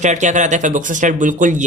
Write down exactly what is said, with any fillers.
start क्या करा था फेबॉक्सो स्टार्ट बिल्कुल